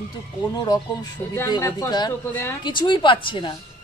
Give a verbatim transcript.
কিন্তু কোনো রকম সুবিধা অধিকার কিছুই পাচ্ছে না।